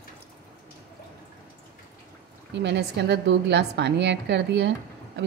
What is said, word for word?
ये मैंने इसके अंदर दो गिलास पानी ऐड कर दिया है। अब